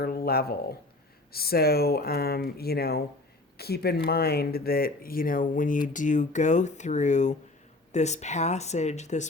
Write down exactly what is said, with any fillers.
level. So, um, you know, keep in mind that, you know, when you do go through this passage, this